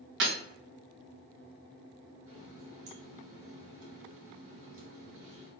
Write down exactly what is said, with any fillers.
(no speech)